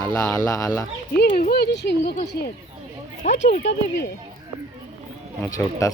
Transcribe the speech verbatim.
आला आला आला हे शिंग कसे आहेत. हा छोटा बेबी आहे. हा छोटा